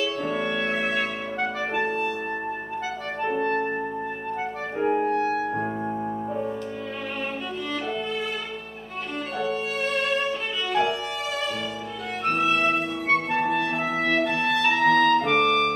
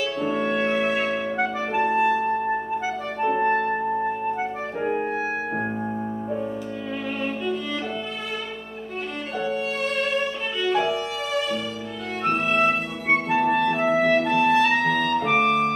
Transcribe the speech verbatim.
(no speech)